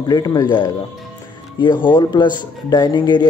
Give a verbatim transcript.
Complete मिल जाएगा। ये hall plus dining area